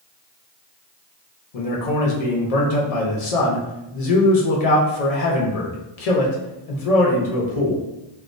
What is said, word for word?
When their corn is being burnt up by the sun, the Zulus look out for a heaven bird, kill it, and throw it into a pool.